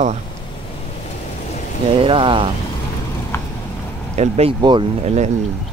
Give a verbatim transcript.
Era el béisbol, el, el